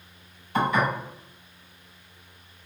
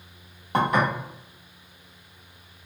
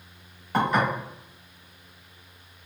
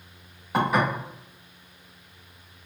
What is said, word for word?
(no speech)